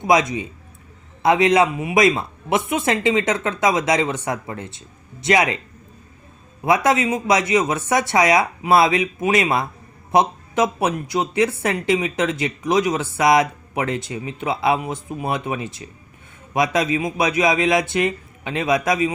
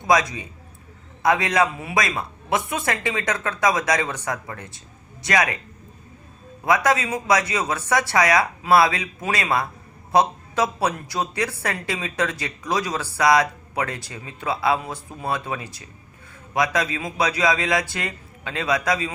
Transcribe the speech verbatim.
બાજુએ આવેલા મુંબઈમાં બસો સેન્ટીમીટર કરતાં વધારે વરસાદ પડે છે, જ્યારે વાતાવિમુખ બાજુએ વરસાદ છાયામાં આવેલ પુણેમાં ફક્ત પંચોતેર સેન્ટીમીટર જેટલો જ વરસાદ પડે છે। મિત્રો, આ વસ્તુ મહત્વની છે। વાતાવિમુખ બાજુએ આવેલા છે અને વાતાવિમુખ